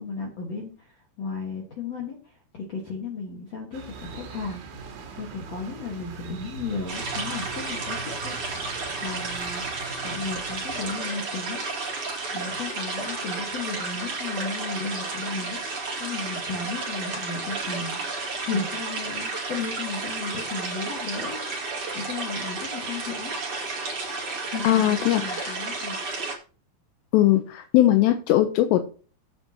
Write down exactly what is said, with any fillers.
Còn làm ở bên ngoài Thiêng Ngân ấy thì cái chính là mình giao tiếp với cả khách hàng, nên thì có lúc là mình phải đứng nhiều cái mà rất là có sự và mọi người có rất là nhiều người tính ấy. Đấy, không phải là đã tính chuyên nghiệp là nước nào hay là được của mình ấy, nhưng mà mình phải biết là mọi người sẽ phải hiểu ra tâm lý của mình, mình sẽ phải lý lại nữa. Thế cho nên là mình rất là thân thiện. À thế à? Ừ, nhưng mà nhá, chỗ chỗ của